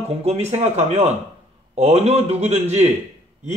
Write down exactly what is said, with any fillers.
곰곰이 생각하면 어느 누구든지